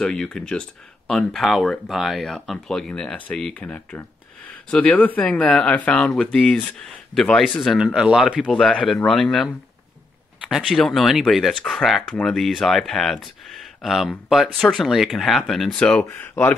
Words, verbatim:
So you can just unpower it by uh, unplugging the S A E connector. So the other thing that I found with these devices, and a lot of people that have been running them, I actually don't know anybody that's cracked one of these iPads. Um, but certainly it can happen. And so a lot of